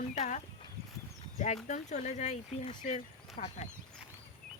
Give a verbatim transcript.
জীবনটা একদম চলে যায় ইতিহাসের পাতায়।